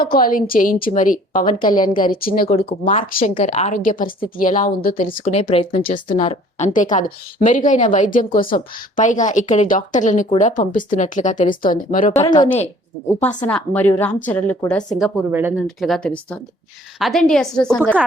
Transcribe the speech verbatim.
Calling చేయించి మరి పవన్ కళ్యాణ్ గారి చిన్న కొడుకు మార్క్ శంకర్ ఆరోగ్య పరిస్థితి ఎలా ఉందో తెలుసుకునే ప్రయత్నం చేస్తున్నారు. అంతేకాదు మెరుగైన వైద్యం కోసం పైగా ఇక్కడి డాక్టర్లను కూడా పంపిస్తున్నట్లుగా తెలుస్తోంది. మరో త్వరలోనే ఉపాసన మరియు రామ్ చరణ్లు కూడా సింగపూర్ వెళ్లనున్నట్లుగా తెలుస్తోంది. అదండి అసలు